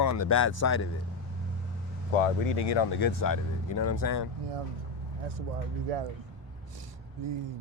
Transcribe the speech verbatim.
on the bad side of it, Quad. We need to get on the good side of it. You know what I'm saying? Yeah, that's why we gotta leave.